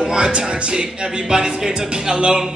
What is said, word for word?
One time chick, everybody's scared to be alone.